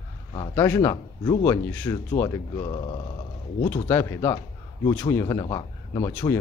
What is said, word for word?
啊。但是呢，如果你是做这个无土栽培的有蚯蚓粪的话，那么蚯蚓